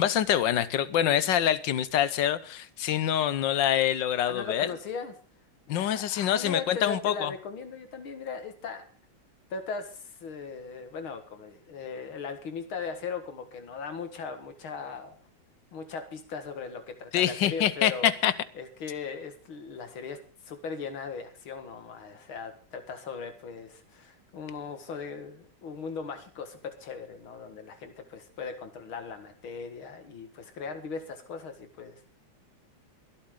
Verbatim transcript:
Bastante buena, creo. Bueno, esa El alquimista del cero, sí no, no la he Ah, ¿no logrado lo ver. conocías? No, esa sí no, Ah, si me mira, te cuentas la, un te la poco. recomiendo yo también. Mira, esta tratas, eh, bueno, como, eh, el alquimista de acero como que no da mucha, mucha, mucha pista sobre lo que trata Sí. la serie, pero es que es, la serie es súper llena de acción, ¿no? O sea, trata sobre, pues, uno, sobre un mundo mágico súper chévere, ¿no? Donde la gente, pues, puede controlar la materia y, pues, crear diversas cosas y, pues,